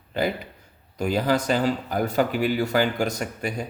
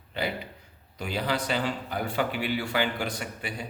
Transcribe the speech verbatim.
Right. तो यहाँ से हम अल्फ़ा की वैल्यू फाइंड कर सकते हैं।